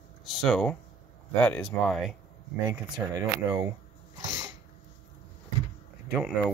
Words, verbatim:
So, that is my main concern. I don't know, I don't know